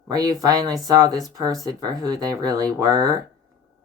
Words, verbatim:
where you finally saw this person for who they really were.